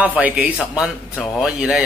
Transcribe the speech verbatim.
花費幾十蚊就可以咧。